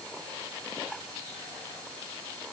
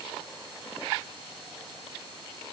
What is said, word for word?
(no speech)